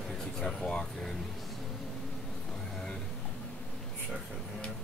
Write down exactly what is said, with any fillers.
I think he kept walking. Go ahead. Check it here.